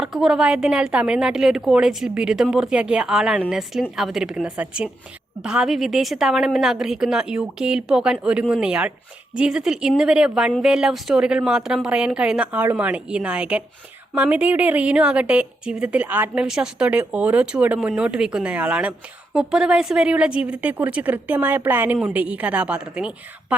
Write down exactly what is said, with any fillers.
Mark കുറവായതിനാൽ തമിഴ്നാട്ടിലെ ഒരു കോളേജിൽ ബിരുദം പൂർത്തിയാക്കിയ ആളാണ് നെസ്ലിൻ അവതരിപ്പിക്കുന്ന സച്ചിൻ. ഭാവി വിദേശത്താവണമെന്ന് ആഗ്രഹിക്കുന്ന യു കെയിൽ പോകാൻ ഒരുങ്ങുന്നയാൾ. ജീവിതത്തിൽ ഇന്നുവരെ വൺ വേ ലവ് സ്റ്റോറികൾ മാത്രം പറയാൻ കഴിയുന്ന ആളുമാണ് ഈ നായകൻ. മമിതയുടെ റീനു ആകട്ടെ ജീവിതത്തിൽ ആത്മവിശ്വാസത്തോടെ ഓരോ ചുവടും മുന്നോട്ട് വയ്ക്കുന്നയാളാണ്. മുപ്പത് വയസ്സുവരെയുള്ള ജീവിതത്തെക്കുറിച്ച് കൃത്യമായ പ്ലാനിംഗ് ഉണ്ട് ഈ കഥാപാത്രത്തിന്.